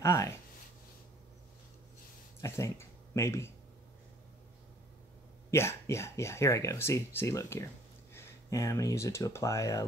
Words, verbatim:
I. I think. Maybe. Yeah, yeah, yeah. Here I go. See, see, look here. And I'm going to use it to apply a